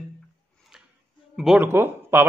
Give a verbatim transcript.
board को power